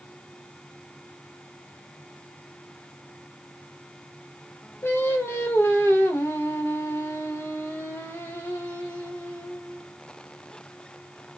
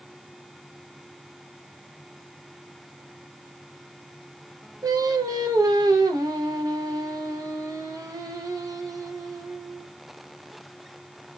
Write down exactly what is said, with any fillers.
(no speech)